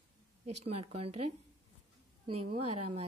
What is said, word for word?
ಇಷ್ಟು ಮಾಡಿಕೊಂಡ್ರೆ ನೀವು ಆರಾಮಾಗಿ